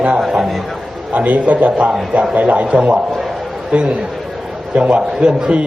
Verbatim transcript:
ห้าคันอันนี้ก็จะต่างจากหลายๆจังหวัดซึ่งจังหวัดเคลื่อนที่